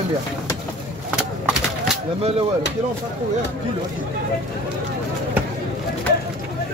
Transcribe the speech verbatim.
مليح لا ما لا والو كيلو نفرقو ياك كيلو